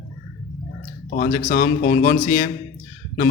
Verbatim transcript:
पांच अक़साम कौन कौन सी हैं?